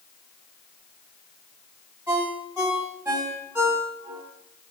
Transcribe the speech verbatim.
(no speech)